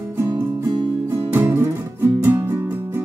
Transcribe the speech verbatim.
(no speech)